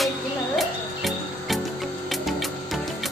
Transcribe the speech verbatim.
വെക്കുന്നത്.